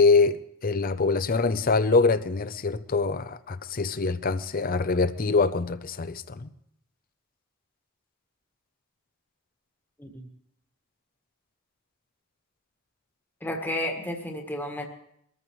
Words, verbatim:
eh, la población organizada logra tener cierto a- acceso y alcance a revertir o a contrapesar esto, ¿no? Creo que definitivamente.